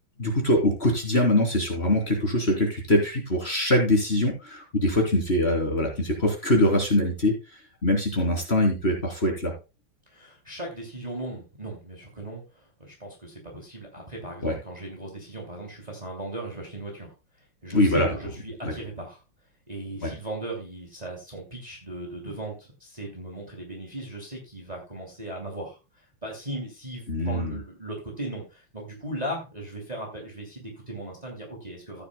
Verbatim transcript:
Du coup, toi, au quotidien, maintenant, c'est sur vraiment quelque chose sur lequel tu t'appuies pour chaque décision ou des fois tu ne fais, heu, voilà, tu ne fais preuve que de rationalité, même si ton instinct, il peut parfois être là? Chaque décision, non, non, bien sûr que non. Heu, je pense que c'est pas possible. Après, par exemple, Ouais. quand j'ai une grosse décision, par exemple, je suis face à un vendeur et je veux acheter une voiture. Je Oui, sais que voilà, je suis ouais. attiré par et si le Ouais. vendeur, il ça son pitch de de de vente, c'est de me montrer les bénéfices, je sais qu'il va commencer à m'avoir. Pas si, mais s'il prend le Mmh. le l'autre côté, non. Donc du coup, là, je vais faire appel je vais essayer d'écouter mon instinct et me dire: «OK, est-ce que vra